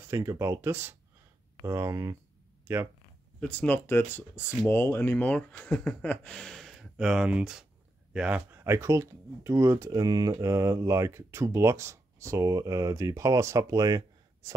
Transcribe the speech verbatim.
think about this. Um, yeah, it's not that small anymore. And yeah, I could do it in uh, like two blocks. So uh, the power supply